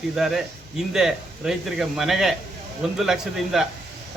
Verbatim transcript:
ಇದ್ದಾರೆ. ಹಿಂದೆ ರೈತರಿಗೆ ಮನೆಗೆ ಒಂದು ಲಕ್ಷದಿಂದ